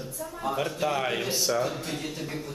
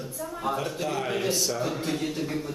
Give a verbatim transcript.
Вертаємося.